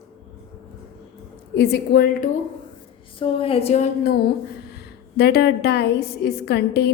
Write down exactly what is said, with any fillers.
is equal to, so as you all know that a dice is contained